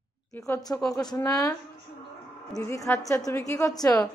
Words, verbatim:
কি করছো কোকো সোনা? দিদি খাচ্ছে, তুমি কি করছো?